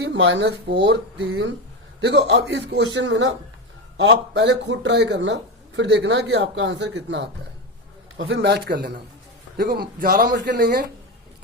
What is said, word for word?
Minus four तीन। देखो अब इस क्वेश्चन में ना आप पहले खुद ट्राई करना, फिर देखना कि आपका आंसर कितना आता है और फिर मैच कर लेना। देखो ज़्यादा मुश्किल नहीं है,